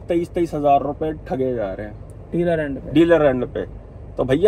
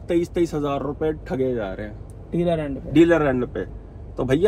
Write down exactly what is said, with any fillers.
तेईस तेईस हजार रुपए ठगे जा रहे हैं डीलर एंड पे डीलर एंड पे। तो भैया